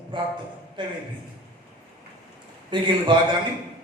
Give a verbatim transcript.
ప్రార్థన దయవైపోయింది. మిగిలిన భాగాన్ని